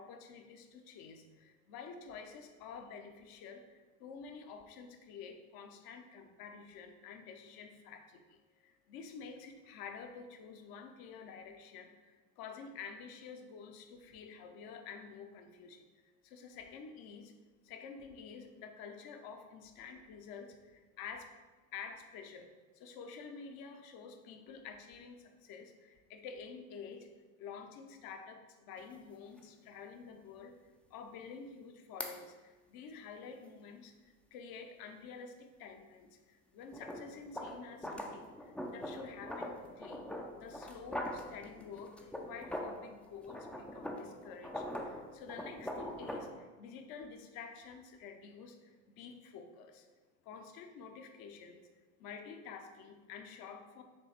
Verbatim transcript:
opportunities to chase. While choices are beneficial, too many options create constant comparison and decision fatigue. This makes it harder to choose one clear direction, causing ambitious goals to feel heavier and more confusing. So the second is second thing is the culture of instant results as adds pressure. So social media shows people achieving success at a young age, launching startups, buying homes, traveling the world, or building huge followings. These highlight moments create unrealistic timelines. When success is seen as something that should happen quickly, the slow, steady work required for big goals become discouraged. So the next thing is digital distractions reduce deep focus. Constant notifications, multitasking, and short form